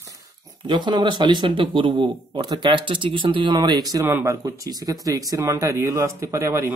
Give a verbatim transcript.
যখন আমরা সলিউশনটা করব অর্থাৎ ক্যারেক্টারিস্টিক ইকুয়েশন থেকে যখন আমরা এক্স এর মান বার করছি সেক্ষেত্রে এক্স এর মানটা রিয়েলও আসতে পারে আবার